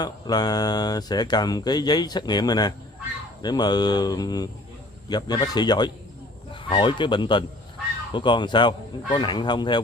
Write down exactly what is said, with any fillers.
là sẽ cầm cái giấy xét nghiệm này nè để mà gặp ngay bác sĩ giỏi, hỏi cái bệnh tình của con làm sao, có nặng không theo